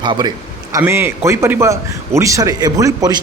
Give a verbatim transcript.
ଭାବରେ ଆମେ କହିପାରିବା ଓଡ଼ିଶାରେ ଏଭଳି ପରିସ୍ଥିତି